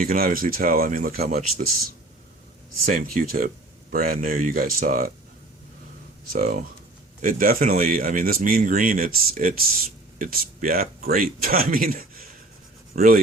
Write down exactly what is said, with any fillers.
You can obviously tell, I mean, look how much this same Q-tip, brand new, you guys saw it. So it definitely, I mean, this mean green, it's, it's, it's, yeah, great. I mean, really.